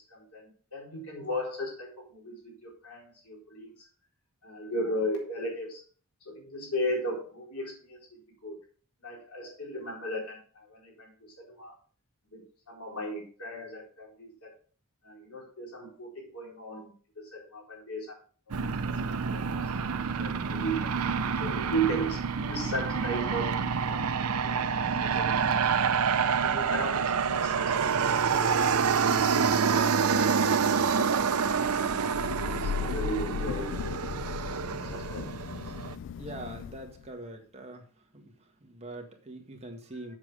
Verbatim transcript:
system, then then you can watch such type of movies with your friends, your colleagues, uh, your uh, relatives. So in this way, the movie experience will be good. Like I still remember that time uh, when I went to cinema with some of my friends and families. That uh, you know there's some voting going on in the cinema when there's some you know scene that that movie. So if you can experience such type of you know, kind of experiences, it's really enjoyable such type of movies. Yeah, that's correct. Uh, but y- you can see